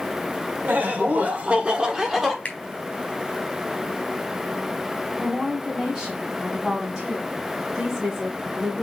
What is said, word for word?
For more information on the volunteer, please visit